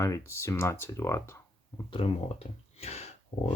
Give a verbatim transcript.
навіть сімнадцять ватт отримувати. От.